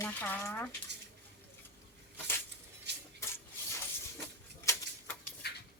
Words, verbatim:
นะคะ